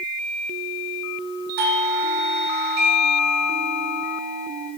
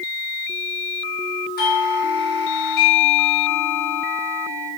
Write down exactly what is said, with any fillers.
(no speech)